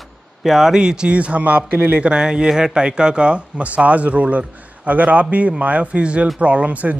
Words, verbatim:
प्यारी चीज़ हम आपके लिए लेकर आए हैं, ये है टाइका का मसाज रोलर। अगर आप भी मायोफिजियल प्रॉब्लम से